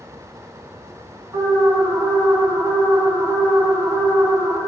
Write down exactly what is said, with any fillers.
(no speech)